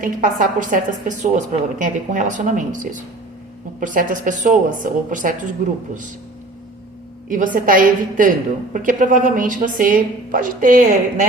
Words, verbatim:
tem que passar por certas pessoas, provavelmente tem a ver com relacionamentos isso. Por certas pessoas ou por certos grupos. E você está evitando, porque provavelmente você pode ter, né,